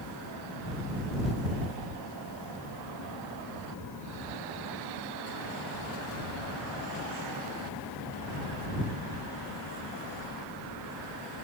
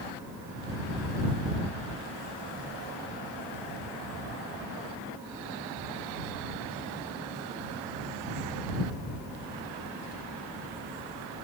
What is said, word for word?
(no speech)